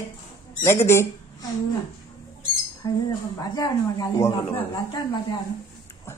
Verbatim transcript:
Lagi deh. Ayo, ayo, baca nama kalian. Lantan baca.